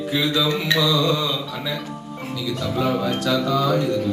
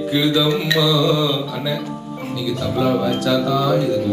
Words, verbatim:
கேக்குதம்மா அண்ணே நீங்க தபலா வாய்ச்சாதான் இதுக்கு